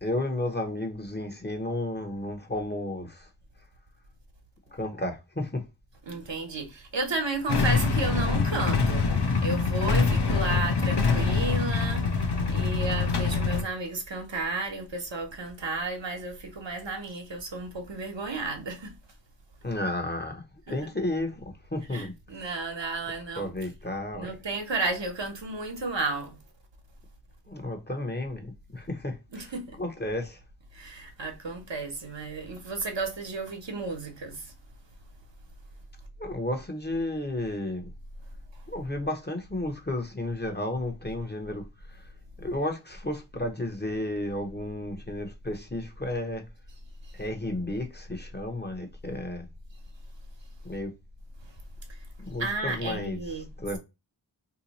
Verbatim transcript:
Eu e meus amigos em si não, não fomos cantar. Entendi. Eu também confesso que eu não canto. Eu vou e fico lá tranquila e eu vejo meus amigos cantarem, o pessoal cantar, mas eu fico mais na minha, que eu sou um pouco envergonhada. Ah, tem que ir, pô. Não, não, não. Aproveitar. Não tenho coragem, eu canto muito mal. Eu também, né? Acontece. Acontece, mas... E você gosta de ouvir que músicas? Eu gosto de ouvir bastante músicas assim no geral, não tem um gênero. Eu acho que se fosse pra dizer algum gênero específico é R B que se chama, né? Que é meio músicas ah, mais R B.